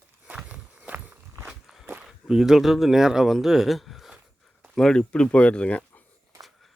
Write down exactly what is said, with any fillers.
இதிலிருந்து நேராக வந்து மறுபடியும் இப்படி போயிடுதுங்க.